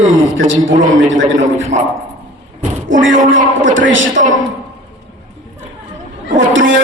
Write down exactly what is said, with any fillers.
Kesimpulan kita kena hikmat. Uli Allah petrisitan. Waktu